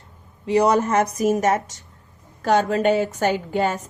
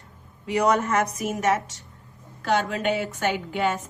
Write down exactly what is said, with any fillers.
We all have seen that carbon dioxide gas